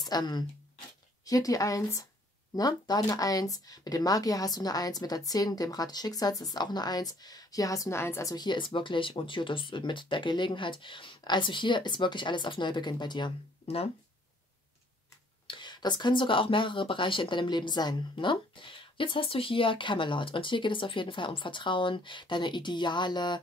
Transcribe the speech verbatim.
ähm, hier die eins, ne? Da eine eins, mit dem Magier hast du eine eins, mit der zehn, dem Rad des Schicksals, das ist auch eine eins, hier hast du eine eins, also hier ist wirklich, und hier das mit der Gelegenheit, also hier ist wirklich alles auf Neubeginn bei dir, ne? Das können sogar auch mehrere Bereiche in deinem Leben sein, ne? Jetzt hast du hier Camelot und hier geht es auf jeden Fall um Vertrauen, deine Ideale,